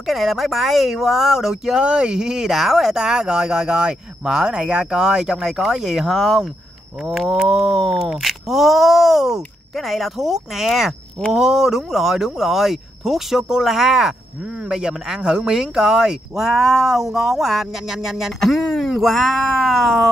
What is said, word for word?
Cái này là máy bay. Wow, đồ chơi. Đảo vậy ta. Rồi rồi rồi. Mở cái này ra coi trong này có gì không. Ồ. Ồ. Cái này là thuốc nè. Ồ, đúng rồi, đúng rồi. Thuốc sô-cô-la. uhm, Bây giờ mình ăn thử miếng coi. Wow, ngon quá à. Nhanh nhanh nhanh nhanh. uhm, Wow.